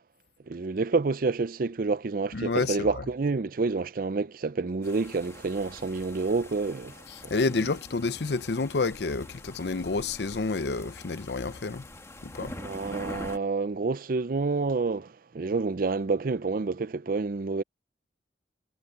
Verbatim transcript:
J'ai eu des flops aussi à Chelsea avec tous les joueurs qu'ils ont achetés. Après, Ouais, c'est pas des c'est joueurs vrai. connus, mais tu vois, ils ont acheté un mec qui s'appelle Moudryk, un Ukrainien en cent millions d'euros, quoi. euh, Et là, il y a des joueurs qui t'ont déçu cette saison, toi, avec, euh, auxquels t'attendais une grosse saison et euh, au final ils ont rien fait, là. Ou pas? Euh, une grosse saison. euh, Les gens vont te dire Mbappé, mais pour moi, Mbappé fait pas une mauvaise.